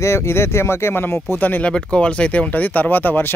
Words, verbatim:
ఇదే ఇదే తేమకే మనము పూత నిలబెట్టుకోవాల్సి అయితే ఉంటుంది. తర్వాత వర్ష